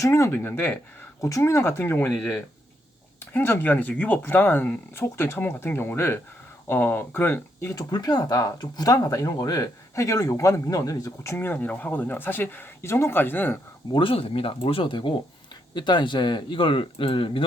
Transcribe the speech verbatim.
고충민원도 있는데 고충민원 같은 경우에는 이제 행정기관이 이제 위법 부당한 소극적인 처분 같은 경우를 어 그런 이게 좀 불편하다, 좀 부당하다 이런 거를 해결을 요구하는 민원을 이제 고충민원이라고 하거든요. 사실 이 정도까지는 모르셔도 됩니다. 모르셔도 되고 일단 이제 이걸 민원